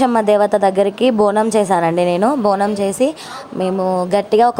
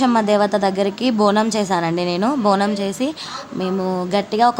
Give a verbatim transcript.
పోచమ్మ దేవత దగ్గరికి బోనం చేశానండి. నేను బోనం చేసి మేము గట్టిగా ఒక